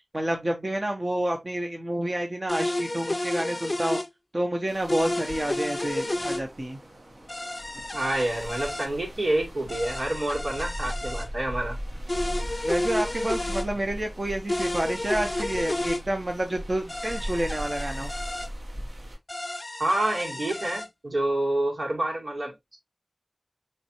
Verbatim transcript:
मतलब जब भी मैं ना वो अपनी मूवी आई थी ना आशिकी टू उसके गाने सुनता हूँ तो मुझे ना बहुत सारी यादें ऐसे आ जाती हैं। हाँ यार, मतलब संगीत की यही खूबी है, हर मोड़ पर ना साथ निभाता है हमारा। वैसे आपके पास मतलब मेरे लिए कोई ऐसी सिफारिश है आज के लिए कि एकदम मतलब जो दिल दिल छू लेने वाला गाना हो? हाँ, एक गीत है जो हर बार मतलब